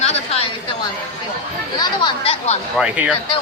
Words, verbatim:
Another tire is the one. Another one, that one. Right here.